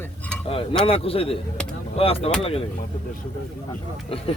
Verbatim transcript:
না না খুশাই দে ও আসতে ভালো লাগে নাকি